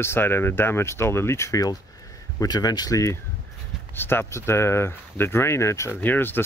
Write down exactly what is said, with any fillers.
this side, and it damaged all the leach field, which eventually stopped the the drainage. And here's the